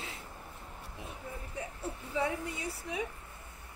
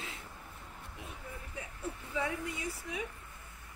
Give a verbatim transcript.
Lite uppvärmning just nu.